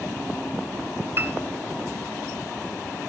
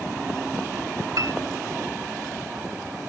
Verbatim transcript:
(no speech)